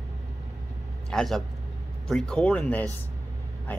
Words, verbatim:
as of recording this, I,